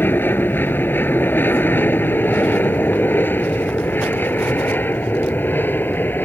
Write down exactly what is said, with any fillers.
(no speech)